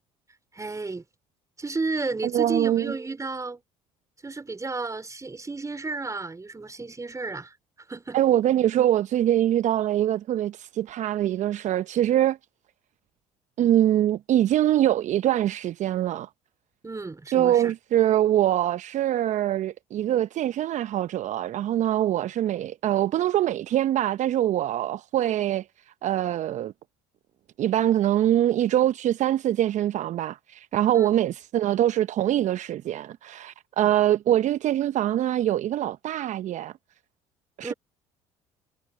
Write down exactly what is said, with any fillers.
嘿，就是你最近有没有嗯，遇到，就是比较新新鲜事儿啊？有什么新鲜事儿啊？哎，我跟你说，我最近遇到了一个特别奇葩的一个事儿，其实，嗯，已经有一段时间了。嗯，什么事儿？就是我是一个健身爱好者，然后呢，我是每呃，我不能说每天吧，但是我会呃，一般可能一周去三次健身房吧。然后我每次呢都是同一个时间。呃，我这个健身房呢有一个老大爷。